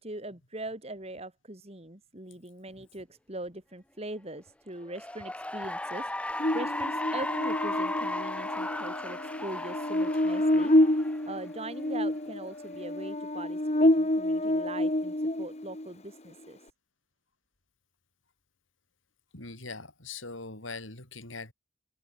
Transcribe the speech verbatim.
to a broad array of cuisines, leading many to explore different flavors through restaurant experiences. Restaurants often represent convenience and cultural exposure simultaneously. Uh, dining out can also be a way to participate in community life and support local businesses. Yeah, so while looking at